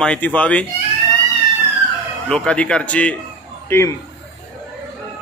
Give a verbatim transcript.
माहिती व्हावी. लोकाधिकारची टीम